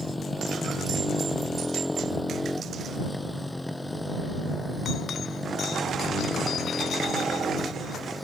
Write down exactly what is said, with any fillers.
(no speech)